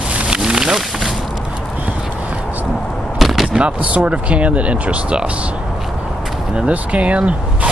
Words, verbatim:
Nope. It's not the sort of can that interests us. And in this can,